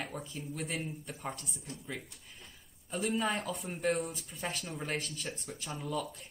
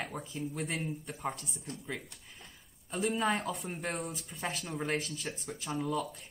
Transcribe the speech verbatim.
networking within the participant group. Alumni often build professional relationships which unlock